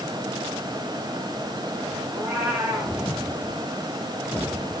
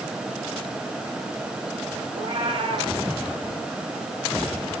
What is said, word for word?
(no speech)